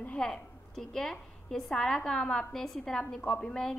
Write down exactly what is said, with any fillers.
है। ठीक है, ये सारा काम आपने इसी तरह अपनी कॉपी में